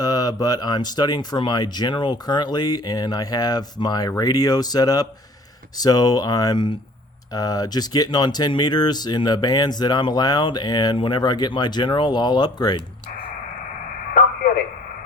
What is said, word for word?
uh, but I'm studying for my general currently, and I have my radio set up. So I'm uh, just getting on ten meters in the bands that I'm allowed, and whenever I get my general, I'll upgrade.